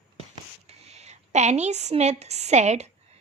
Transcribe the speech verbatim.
Penny Smith said